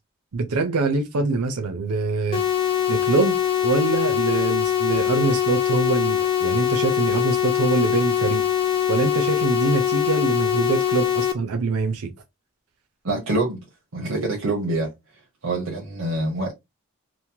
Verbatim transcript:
بترجع ليه الفضل مثلا ل... لكلوب ولا ل... لارني سلوت هو ال... يعني انت شايف ان ارني سلوت هو اللي باين الفريق، ولا انت شايف ان دي نتيجة لمجهودات كلوب اصلا قبل ما يمشي؟ لا كلوب، كده كده كلوب يعني. هو اللي كان